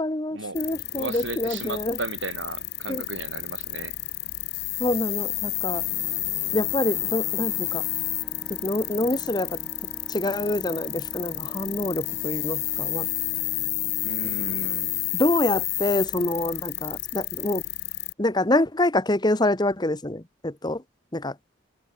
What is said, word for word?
もう忘れてしまったみたいな感覚にはなりますね。そうなの。なんかやっぱりどなんていうかの脳みそがやっぱ違うじゃないですか。なんか反応力といいますか、まあ、うーんどうやってそのなんかだもうなんか何回か経験されてるわけですよね。えっとなんか